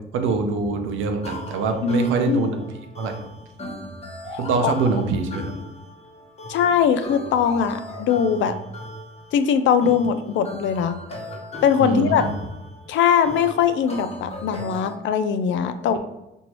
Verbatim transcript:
ก็ดูดูดูเยอะเหมือนกันแต่ว่าไม่ค่อยได้ดูหนังผีเท่าไหร่คุณตองชอบดูหนังผีใช่ไหมครับใช่คือตองอ่ะดูแบบจริงๆตองดูหมดบทเลยนะเป็นคนที่แบบแค่ไม่ค่อยอินกับแบบหนังรักอะไรอย่างเงี้ยแต่